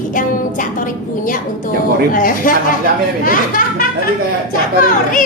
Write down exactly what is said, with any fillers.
yang Cak Torik punya untuk yang Torik. Tadi kayak Cak Torik.